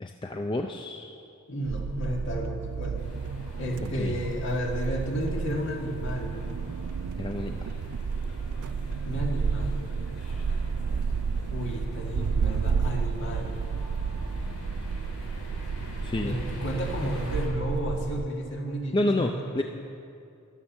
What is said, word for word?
¿Star Wars? No, no es Star Wars. Bueno, este, okay. A ver, dime, tú me dijiste que era un animal. Era un animal. Un animal. Uy, está bien, ¿verdad? Animal. Sí. ¿Cuenta como hombre lobo así o tiene que ser un... No, no, no.